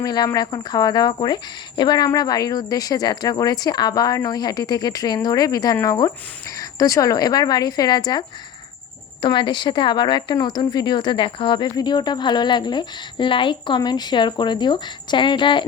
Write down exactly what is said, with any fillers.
মিলে আমরা এখন খাওয়া দাওয়া করে এবার আমরা বাড়ির উদ্দেশ্যে যাত্রা করেছি আবার নৈহাটি থেকে ট্রেন ধরে বিধাননগর। তো চলো এবার বাড়ি ফেরা যাক। তোমাদের সাথে আবারও একটা নতুন ভিডিওতে দেখা হবে। ভিডিওটা ভালো লাগলে লাইক কমেন্ট শেয়ার করে দিও। চ্যানেলটা